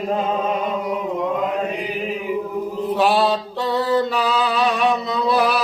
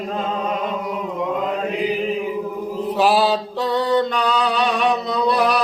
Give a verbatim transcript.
Satnam Waheguru. Satnam.